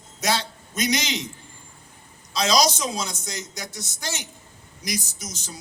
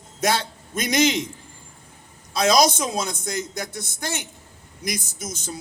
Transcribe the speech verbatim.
that we need. I also want to say that the state needs to do some